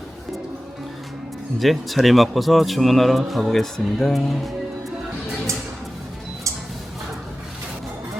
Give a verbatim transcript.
이제 자리 맡고서 주문하러 가보겠습니다.